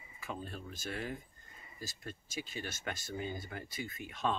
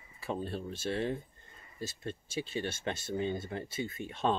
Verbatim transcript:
Colne Hill Reserve. This particular specimen is about two feet high.